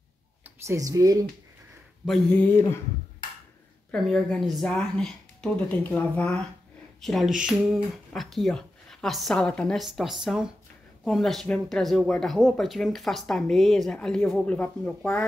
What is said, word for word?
Pra vocês verem. Banheiro. Pra me organizar, né? Toda tem que lavar. Tirar lixinho. Aqui, ó. A sala tá nessa situação. Como nós tivemos que trazer o guarda-roupa, tivemos que afastar a mesa. Ali eu vou levar pro meu quarto.